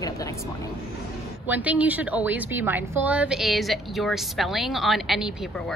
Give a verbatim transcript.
get up the next morning. One thing you should always be mindful of is your spelling on any paperwork.